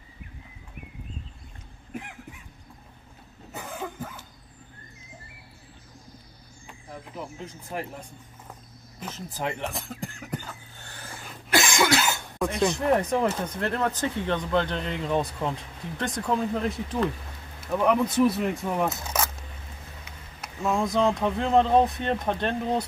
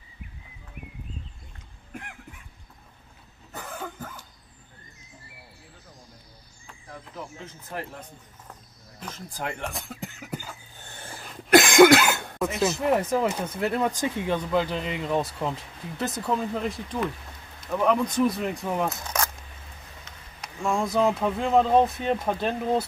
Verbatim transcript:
Ja, wird auch ein bisschen Zeit lassen. Ein bisschen Zeit lassen. Das ist echt schwer, ich sag euch das. Die wird immer zickiger, sobald der Regen rauskommt. Die Bisse kommen nicht mehr richtig durch. Aber ab und zu ist wenigstens mal was. Machen wir uns noch ein paar Würmer drauf hier, ein paar Dendros.